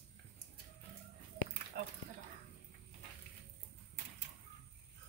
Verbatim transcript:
Oh,